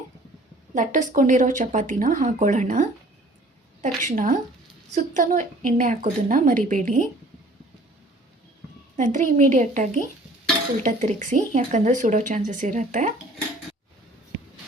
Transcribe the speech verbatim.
ಲಟ್ಟಿಸ್ಕೊಂಡಿರೋ ಚಪಾತಿನ ಹಾಕೊಳ್ಳೋಣ. ತಕ್ಷಣ ಸುತ್ತಲೂ ಎಣ್ಣೆ ಹಾಕೋದನ್ನು ಮರಿಬೇಡಿ. ನಂತರ ಇಮಿಡಿಯೇಟಾಗಿ ಉಲ್ಟ ತಿರುಗಿಸಿ, ಯಾಕಂದರೆ ಸುಡೋ ಚಾನ್ಸಸ್ ಇರುತ್ತೆ.